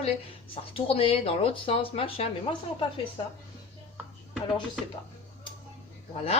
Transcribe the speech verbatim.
ça retournait dans l'autre sens, machin. Mais moi, ça n'a pas fait ça. Alors, je sais pas. Voilà.